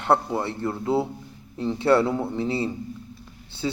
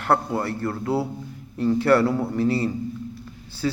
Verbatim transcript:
haqqu en yurduh in kanu mu'minin.